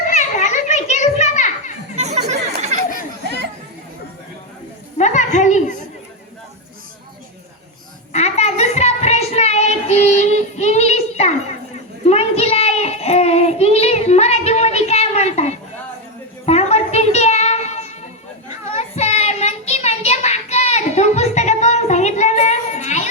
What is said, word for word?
बघा खाली. आता दुसरा प्रश्न आहे की इंग्लिशचा. मंकीला इंग्लिश मराठीमध्ये काय म्हणतात? थांबर पिंट्या. हो सर, मंकी म्हणजे माकड. तू पुस्तकात सांगितलं ना?